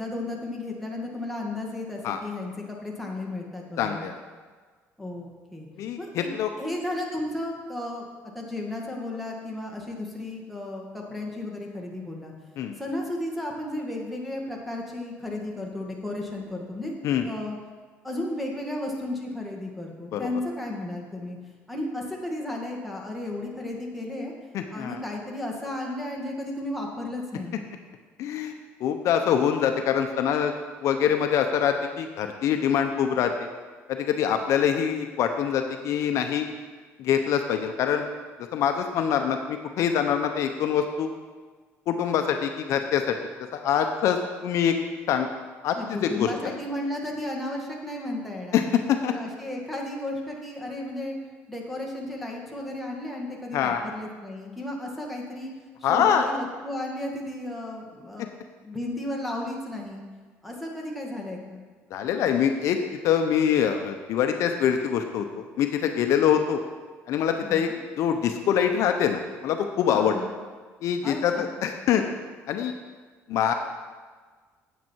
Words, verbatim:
दोनदा तुम्ही घेतल्यानंतर तुम्हाला अंदाज येत असेल की ह्यांचे कपडे चांगले मिळतात. चांगले. ओके. मी घेतलो. हे झालं तुमचं आता जेवणाचा बोला किंवा अशी दुसरी कपड्यांची वगैरे खरेदी बोला. सणासुदीचा आपण जे वेगवेगळ्या प्रकारची खरेदी करतो, डेकोरेशन करतो, म्हणजे अजून वेगवेगळ्या वस्तूंची खरेदी करतो, त्यांचं काय म्हणाल तुम्ही? आणि असं कधी झालंय का, अरे एवढी खरेदी केली आणि काहीतरी असं आणलंय जे कधी तुम्ही वापरलंच नाही? खूपदा असं होऊन जाते, कारण सणा वगैरे मध्ये असं राहते की घरची डिमांड खूप राहते. कधी कधी आपल्यालाही वाटून जाते की नाही घेतलंच पाहिजे. कारण जसं माझंच म्हणणार ना, तुम्ही कुठेही जाणार ना, ते एक दोन वस्तू कुटुंबासाठी की घरच्यासाठी. जसं आजच तुम्ही एक सांग, आजचीच एक गोष्ट म्हणलं तर ती अनावश्यक नाही म्हणता येणार. अशी एखादी गोष्ट की अरे म्हणजे डेकोरेशनचे लाईट्स वगैरे आणले आणि ते कधी वापरलेच नाही, किंवा असं काहीतरी वस्तू आणली आणि ती भिंतीवर लावलीच नाही, असं कधी काय झालंय का? झालेलं आहे. मी एक तिथं मी दिवाळीच्याच वेळची गोष्ट होतो, मी तिथे गेलेलो होतो आणि मला तिथं एक जो डिस्को लाईट राहते ना, मला तो खूप आवडला की ज्याच्यात आणि मा